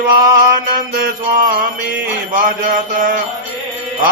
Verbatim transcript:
आनंद स्वामी भजत